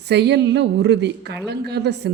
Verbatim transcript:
செயலில் உறுதி, கலங்காத சிந்தனை.